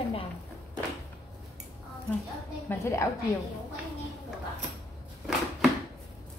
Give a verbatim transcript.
em nào. Thôi, mình sẽ để áo chiều.